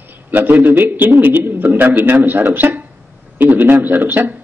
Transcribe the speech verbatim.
Là theo tôi biết chín mươi chín phần trăm Việt Nam là sợ đọc sách. Cái người Việt Nam là sợ đọc sách.